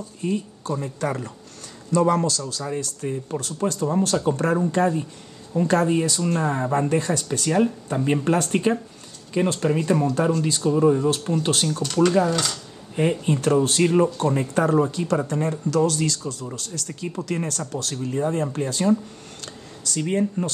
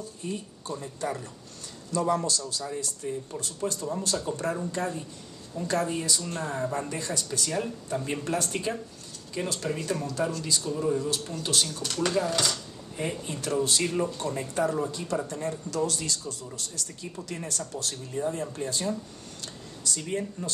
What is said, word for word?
y conectarlo. No vamos a usar este, por supuesto, vamos a comprar un caddy. Un caddy es una bandeja especial, también plástica, que nos permite montar un disco duro de dos punto cinco pulgadas e introducirlo, conectarlo aquí para tener dos discos duros. Este equipo tiene esa posibilidad de ampliación. Si bien no